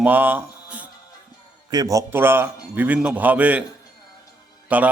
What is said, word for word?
মাকে ভক্তরা বিভিন্নভাবে তারা